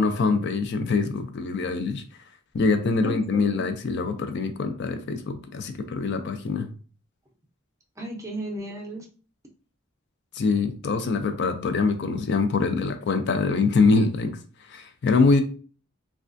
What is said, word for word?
una fanpage en Facebook de Billie Eilish. Llegué a tener veinte mil likes y luego perdí mi cuenta de Facebook, así que perdí la página. Ay, qué genial. Sí, todos en la preparatoria me conocían por el de la cuenta de veinte mil likes. Era muy